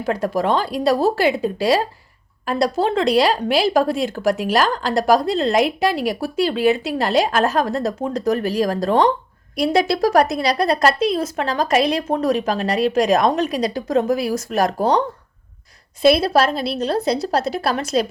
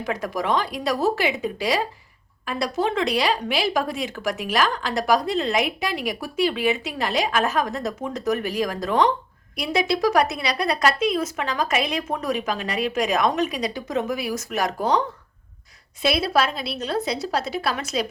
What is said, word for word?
பயன்படுத்த போகிறோம். இந்த ஊக்கை எடுத்துக்கிட்டு அந்த பூண்டுடைய மேல் பகுதி இருக்குது பார்த்தீங்களா, அந்த பகுதியில் லைட்டாக நீங்கள் குத்தி இப்படி எடுத்திங்கனாலே அழகாக வந்து அந்த பூண்டு தோல் வெளியே வந்துடும். இந்த டிப்பு பார்த்தீங்கன்னாக்கா இந்த கத்தி யூஸ் பண்ணாமல் கையிலே பூண்டு உரிப்பாங்க நிறைய பேர், அவங்களுக்கு இந்த டிப்பு ரொம்பவே யூஸ்ஃபுல்லாக இருக்கும். செய்து பாருங்கள், நீங்களும் செஞ்சு பார்த்துட்டு கமெண்ட்ஸில்